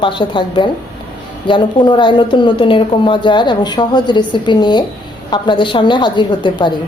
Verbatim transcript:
পাশে থাকবেন যেন পুনরায় নতুন নতুন এরকম মজার এবং সহজ রেসিপি নিয়ে আপনাদের সামনে হাজির হতে পারি।